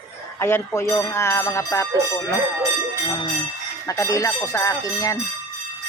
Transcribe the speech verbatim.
Ayan po yung uh, mga papi po, no? Hmm. Nakadila po sa akin yan.